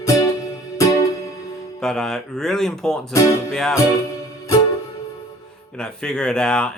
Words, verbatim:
But uh, really important to be able to, you know, figure it out